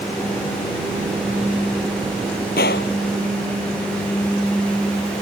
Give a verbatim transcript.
(no speech)